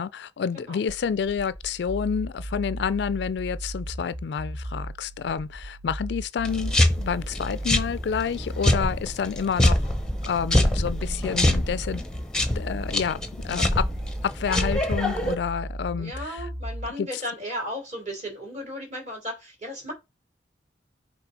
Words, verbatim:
Und wie Genau. ist denn die Reaktion von den anderen, wenn du jetzt zum zweiten Mal fragst? Ähm, machen die's dann beim zweiten Mal gleich oder ist dann immer noch, ähm, so 'n bisschen desin d äh, ja, äh, Ab Abwehrhaltung oder, ähm, Ja, mein Mann wird gibt's dann eher auch so 'n bisschen ungeduldig manchmal und sagt: „Ja, das ma“